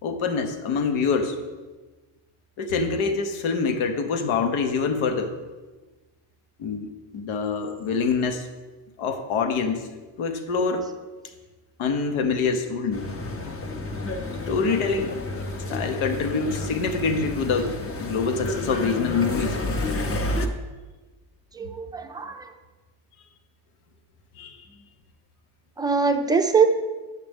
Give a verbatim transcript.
openness among viewers, which encourages filmmaker to push boundaries even further. The willingness of audience to explore unfamiliar story- storytelling style contributes significantly to the global success of regional movies. Uh, this is